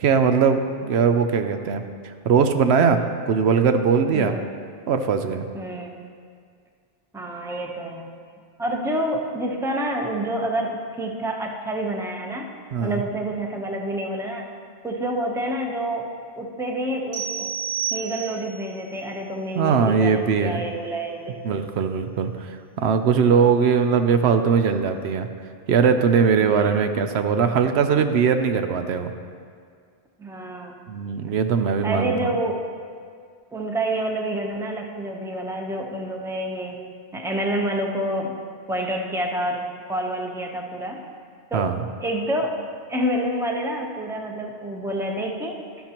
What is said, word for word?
क्या मतलब, क्या वो क्या कहते हैं, रोस्ट बनाया, कुछ वल्गर बोल दिया और फंस गए। हम्म। हाँ ये तो है। और जो जिसका ना, जो अगर ठीक ठाक अच्छा भी बनाया है ना, मतलब हाँ। उसने कुछ ऐसा गलत भी नहीं बोला ना, कुछ लोग होते हैं ना जो उस पे भी लीगल नोटिस भेज देते हैं, अरे तुमने ये हाँ ये गलत भी है। किया, ये बोला ये। बिल्कुल बिल्कुल। हाँ कुछ लोगों की मतलब बेफालतू में चल जाती है कि अरे तूने मेरे बारे में कैसा बोला, हल्का सा भी बियर नहीं कर पाते वो। हाँ। हम्म, ये तो मैं भी अरे मानता जो हूँ। वो उनका ये वाला वीडियो था ना, लक्ष्मी चौधरी वाला, जो उन लोगों ने ये एम एल एम वालों को पॉइंट आउट किया था और कॉल वॉल किया था पूरा। तो हाँ। एक तो एम एल एम वाले ना पूरा मतलब वो बोल रहे थे कि